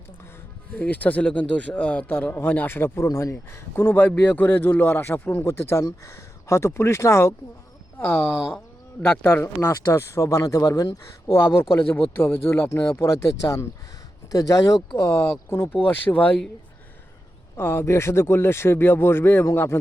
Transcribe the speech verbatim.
ইচ্ছা ছিল কিন্তু তার হয়নি, আশাটা পূরণ হয়নি। কোনো ভাই বিয়ে করে যদি আর আশা পূরণ করতে চান, হয়তো পুলিশ না হোক, ডাক্তার নার্স টার্স সব বানাতে পারবেন। ও আবার কলেজে ভর্তি হবে যদি আপনারা পড়াতে চান। তো যাই হোক, কোনো প্রবাসী ভাই বিয়ের সাথে করলে সে বিয়ে বসবে এবং আপনার